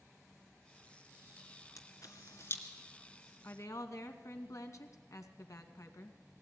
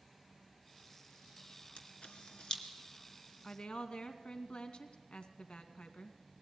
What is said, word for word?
Are they all there, friend Blanchett? asked the bagpiper.